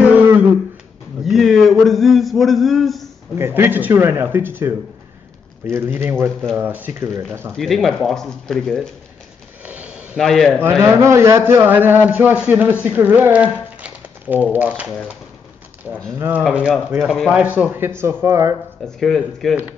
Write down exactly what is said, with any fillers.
Yeah, what is this? What is this? Okay, three to two right now. Three to two. But you're leading with uh, Secret Rare. That's not. Do you fair. think my box is pretty good? Not yet. I don't know. You have to. I until I see another Secret Rare. Oh, watch, man. Watch. I don't know. Coming up. We have Coming five up. so hits so far. That's good. That's good.